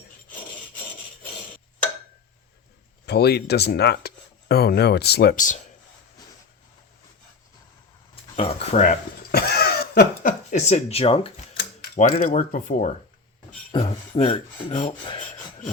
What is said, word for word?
Pulley does not. Oh no, it slips. Oh crap. Is it junk? Why did it work before? Oh, there. No.